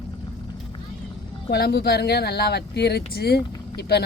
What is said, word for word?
குழம்பு பாருங்கள் நல்லா வத்திருச்சு. இப்போ